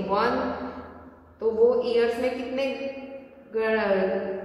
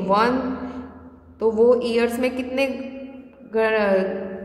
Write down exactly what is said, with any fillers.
one, तो वो years में कितने